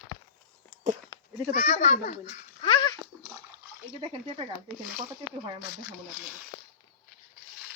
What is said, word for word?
এদিকে দেখেন এই যে দেখেন পেঁপে গাছ, দেখেন কত পেঁপে হয় আমার দেখাবো আপনাদের।